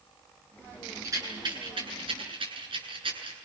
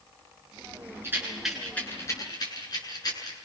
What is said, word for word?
(no speech)